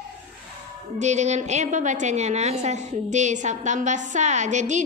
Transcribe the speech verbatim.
D dengan E apa bacanya nak? D tambah sa. Jadi